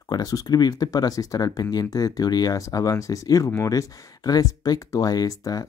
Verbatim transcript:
Recuerda suscribirte para así estar al pendiente de teorías, avances y rumores respecto a esta